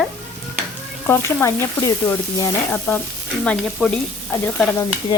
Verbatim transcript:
കുറച്ച് മഞ്ഞപ്പൊടി ഇട്ട് കൊടുത്തു ഞാൻ. അപ്പം ഈ മഞ്ഞപ്പൊടി അതിൽ കിടന്നൊന്നിട്ട്